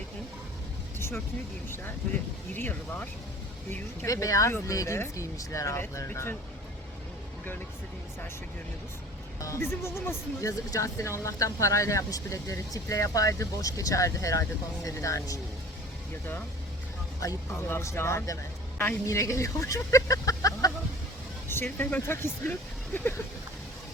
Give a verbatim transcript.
Tişörtünü giymişler. Böyle iri yarılar. Ve, ve beyaz leggings giymişler evet, altlarına. Bütün görmek istediğimiz her şeyi görüyoruz. Aa. Bizim olamazsınız. Yazık Justin Allah'tan parayla yapmış biletleri. Tiple yapaydı boş geçerdi herhalde konseri dermiş. Ya da ayıp Allah şeyler deme. Rahim yine geliyormuş. Şerif hemen tak ismini.